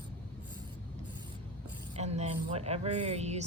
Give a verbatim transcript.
And then whatever you're using